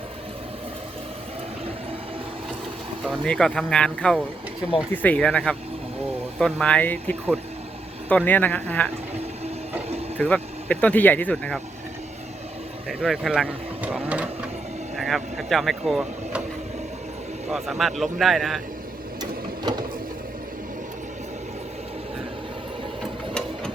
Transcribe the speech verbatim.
ตอนนี้ก็ทำงานเข้าชั่วโมงที่สี่แล้วนะครับโอ้โหต้นไม้ที่ขุดต้นนี้นะฮะถือว่าเป็นต้นที่ใหญ่ที่สุดนะครับแต่ด้วยพลังของนะครับพระเจ้าแมคโครก็สามารถล้มได้นะฮะ